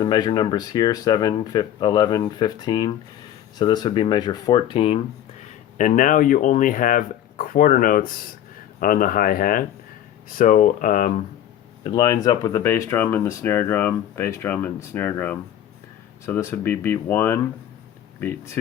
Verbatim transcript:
the measure numbers here, seven, eleven, fifteen. So this would be measure fourteen. And now you only have quarter notes on the hi-hat. So um, it lines up with the bass drum and the snare drum, bass drum and snare drum. So this would be beat one, beat two.